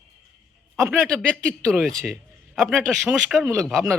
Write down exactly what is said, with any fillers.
আপনার একটা ব্যক্তিত্ব রয়েছে, আপনার একটা সংস্কারমূলক ভাবনা